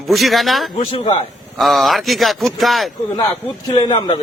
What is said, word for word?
ভুসি খায় না? ভুসি খায়। আর কি খায়? কুদ খায় না? কুদ খেলে না আমরা